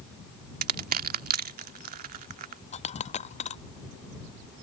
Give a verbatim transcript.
(no speech)